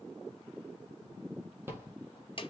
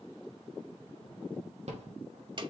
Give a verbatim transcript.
(no speech)